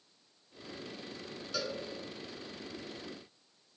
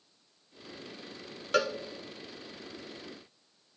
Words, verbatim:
(no speech)